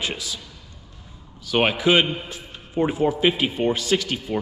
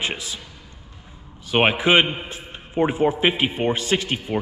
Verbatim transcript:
So I could forty-four, fifty-four, sixty-four,